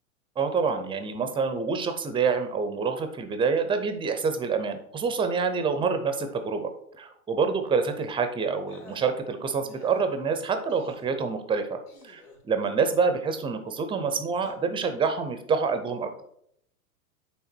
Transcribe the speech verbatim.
آه طبعًا، يعني مثلًا وجود شخص داعم أو مرافق في البداية ده بيدّي إحساس بالأمان، خصوصًا يعني لو مَر بنفس التجربة، وبرضه جلسات الحكي أو مشاركة القصص بتقرّب الناس حتى لو خلفياتهم مختلفة، لمّا الناس بقى بيحسوا إن قصتهم مسموعة ده بيشجعهم يفتحوا قلبهم أكتر.